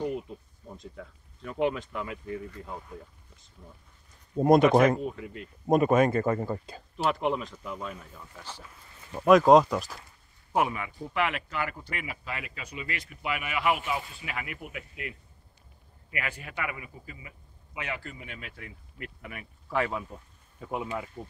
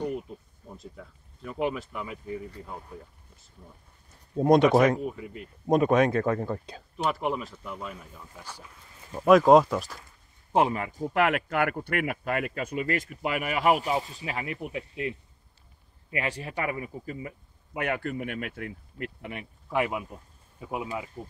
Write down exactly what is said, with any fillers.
ruutu on sitä. Siinä on kolmesataa metriä rivihautoja. Ja montako, hen... montako henkeä kaiken kaikkiaan? tuhatkolmesataa vainajaa on tässä. No, aika ahtaasti. Kolme arkua päällekkäin, arkut rinnakkain. Eli jos oli viisikymmentä vainajaa hautauksessa, nehän niputettiin. Eihän siihen tarvinnut kuin kymmen... vajaa kymmenen metrin mittainen kaivanto ja kolme arkua